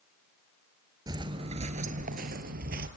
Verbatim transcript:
(no speech)